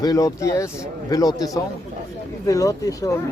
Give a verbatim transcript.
Wylot jest? Wyloty są? Wyloty są.